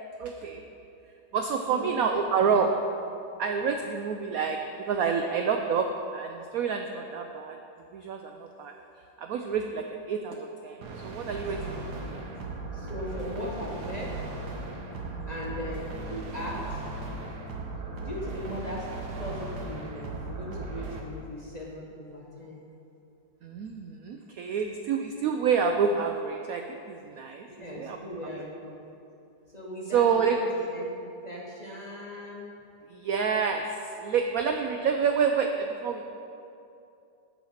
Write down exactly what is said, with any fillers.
Okay. But so for me now, overall, I rate the movie like because I I love dog and the storyline is not that bad, the visuals are not bad. I'm going to rate it like an eight out of ten. So what are you rating the movie at? So what I read and then we act due to the mother's positive, I'm going to rate the movie seven over ten. Mm, okay, it's still it's still way above average. I think it's nice. It's way Yes, above average. yeah. So with that, So we let have the section. yes, let, but let me read. Let, wait, wait, wait. Before we